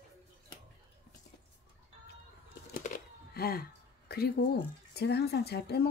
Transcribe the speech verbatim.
아, 그리고 제가 항상 잘 빼먹